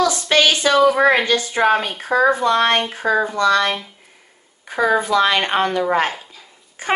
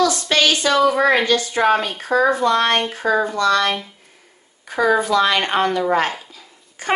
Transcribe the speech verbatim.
little space over and just draw me curved line, curved line, curved line on the right.